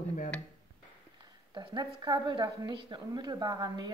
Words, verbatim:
werden. Das Netzkabel darf nicht in unmittelbarer Nähe